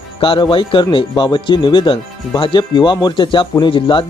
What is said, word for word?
कारवाई करणे बाबतचे निवेदन भाजप युवा मोर्चाच्या पुणे जिल्हा